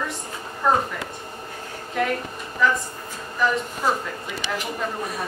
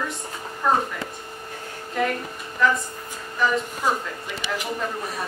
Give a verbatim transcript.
Perfect. Okay? That's, that is perfect. Like, I hope everyone has